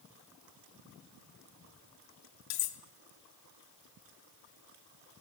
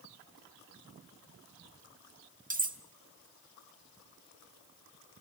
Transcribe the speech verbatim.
(no speech)